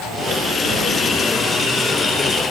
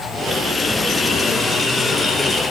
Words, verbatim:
(no speech)